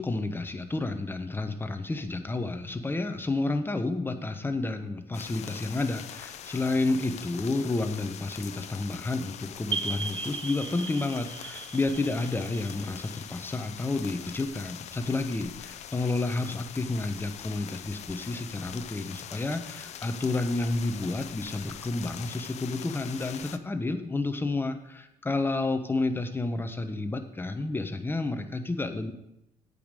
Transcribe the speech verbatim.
komunikasi aturan dan transparansi sejak awal supaya semua orang tahu batasan dan fasilitas yang ada. Selain itu, ruang dan fasilitas tambahan untuk kebutuhan khusus juga penting banget biar tidak ada yang merasa terpaksa atau dikucilkan. Satu lagi, pengelola harus aktif mengajak komunitas diskusi secara rutin supaya aturan yang dibuat bisa berkembang sesuai kebutuhan dan tetap adil untuk semua. Kalau komunitasnya merasa dilibatkan, biasanya mereka juga lebih